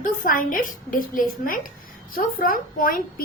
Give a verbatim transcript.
to find its displacement. So from point P